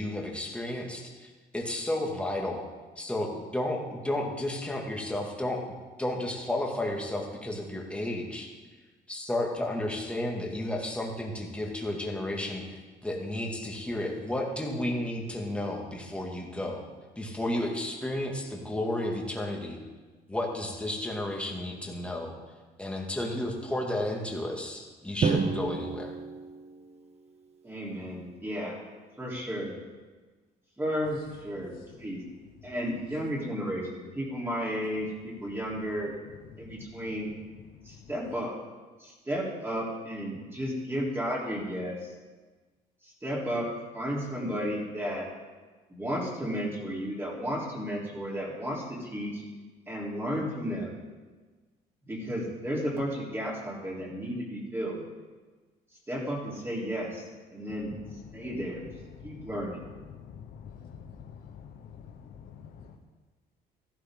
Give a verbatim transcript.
you have experienced. It's so vital. So don't don't discount yourself. Don't don't disqualify yourself because of your age. Start to understand that you have something to give to a generation that needs to hear it. What do we need to know before you go? Before you experience the glory of eternity, what does this generation need to know? And until you have poured that into us, you shouldn't go anywhere. Amen. Yeah, for sure. For sure. Peace. And younger generation, people my age, people younger, in between, step up. Step up and just give God your yes. Step up, find somebody that wants to mentor you, that wants to mentor, that wants to teach, and learn from them. Because there's a bunch of gaps out there that need to be filled. Step up and say yes, and then stay there. Just keep learning.